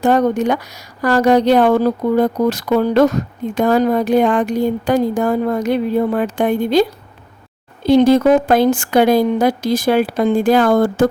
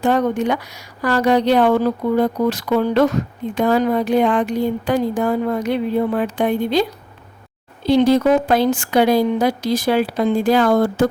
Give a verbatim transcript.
ಗೊತ್ತಾಗೋದಿಲ್ಲ. ಹಾಗಾಗಿ ಅವ್ರನ್ನೂ ಕೂಡ ಕೂರಿಸ್ಕೊಂಡು ನಿಧಾನವಾಗಲಿ ಆಗಲಿ ಅಂತ ನಿಧಾನವಾಗಲಿ ವಿಡಿಯೋ ಮಾಡ್ತಾಯಿದ್ದೀವಿ. ಇಂಡಿಗೋ ಪೈಂಟ್ಸ್ ಕಡೆಯಿಂದ ಟೀ ಶರ್ಟ್ ಬಂದಿದೆ. ಅವ್ರದ್ದು